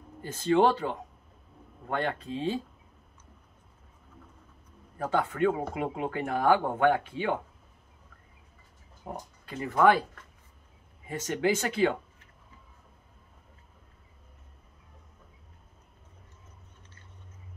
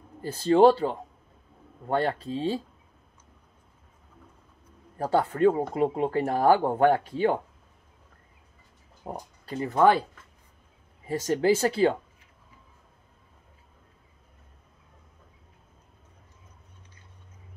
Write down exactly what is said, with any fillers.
Esse outro, ó, vai aqui. Já tá frio, eu coloquei na água, vai aqui, ó. Ó, que ele vai receber isso aqui, ó.